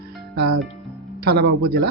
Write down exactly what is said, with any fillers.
থানা বা উপজেলা